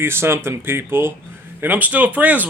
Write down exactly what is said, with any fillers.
Something people, and I'm still friends with